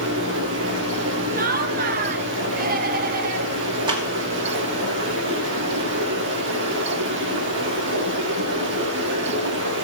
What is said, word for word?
(no speech)